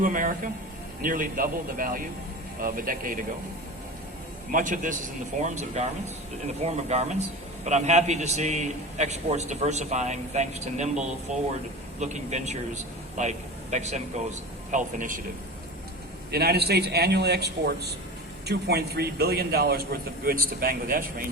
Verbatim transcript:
America, nearly double the value of a decade ago. Much of this is in the forms of garments, in the form of garments, but I'm happy to see exports diversifying thanks to nimble, forward-looking ventures like Beximco's Health Initiative. The United States annually exports two point three billion dollars worth of goods to Bangladesh,